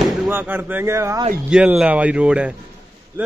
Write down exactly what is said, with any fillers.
धुआं कर देंगे। हाँ ये ला भाई रोड है।